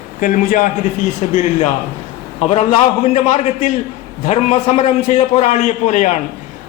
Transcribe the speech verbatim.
കൽ മുജാഹിദ് ഫീ സബീലില്ലാഹ്, അവർ അള്ളാഹുവിൻ്റെ മാർഗത്തിൽ ധർമ്മസമരം ചെയ്ത പോരാളിയെ പോലെയാണ്.